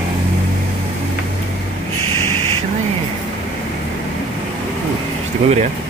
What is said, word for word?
Shit. Uh, stick over there.